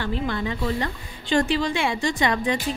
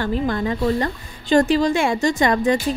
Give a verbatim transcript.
আমি মানা করলাম। সত্যি বলতে এত চাপ যাচ্ছে